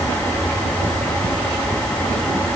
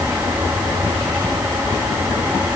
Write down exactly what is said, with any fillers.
(no speech)